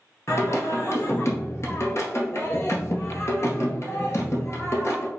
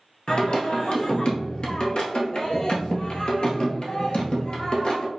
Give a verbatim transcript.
(no speech)